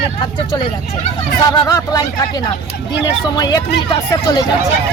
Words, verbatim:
থাকছে চলে যাচ্ছে, সারা রাত লাইন থাকে না, দিনের সময় এক মিনিট আসছে চলে যাচ্ছে।